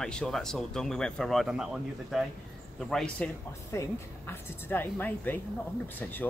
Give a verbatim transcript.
Make sure that's all done. We went for a ride on that one the other day. The racing, I think, after today, maybe, I'm not one hundred percent sure.